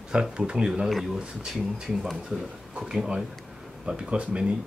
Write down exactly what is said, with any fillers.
它普通有那个油是氢氢黄色的 cooking oil，but because many